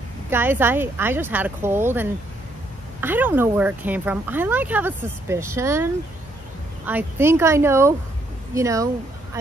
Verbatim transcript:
Guys, I, I just had a cold and I don't know where it came from. I like have a suspicion. I think I know, you know,